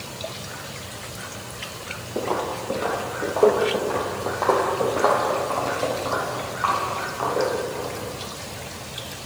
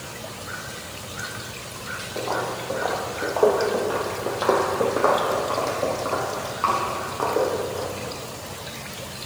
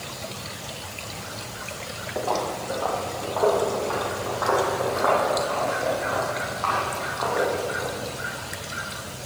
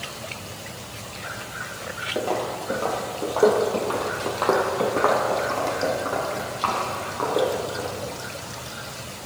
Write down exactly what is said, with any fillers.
(no speech)